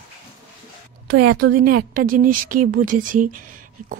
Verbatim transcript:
তো এতদিনে একটা জিনিস কি বুঝেছি,